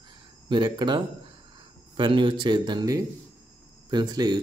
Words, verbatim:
మీరు ఎక్కడ pen use చేయొద్దండి, పెన్సిలే యూజ్